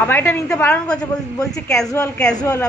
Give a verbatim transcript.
বাবা এটা নিতে বারণ করছে, বলছে ক্যাজুয়াল ক্যাজুয়াল।